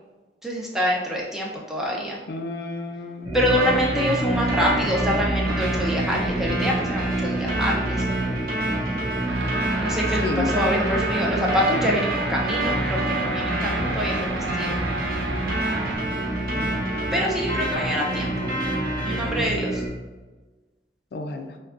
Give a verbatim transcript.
Entonces está dentro de tiempo todavía. Mm. Pero normalmente ellos son más rápidos, tardan menos de ocho días hábiles. El día pasan ocho días hábiles. Sé que le pasó a ver, por eso digo, los zapatos ya vienen en camino, porque no vienen en camino todavía no es tiempo. Pero sí, creo que va a llegar a tiempo. En nombre de Dios.